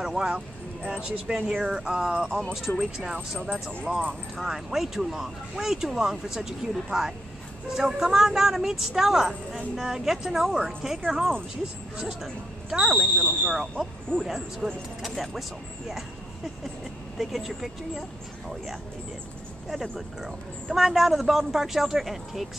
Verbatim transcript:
a while, and she's been here uh, almost two weeks now, so that's a long time. Way too long. Way too long for such a cutie pie. So come on down and meet Stella and uh, get to know her. Take her home. She's just a darling little girl. Oh, ooh, that was good. Got that whistle. Yeah. They get your picture yet? Oh, yeah, they did. You're a good girl. Come on down to the Baldwin Park Shelter and take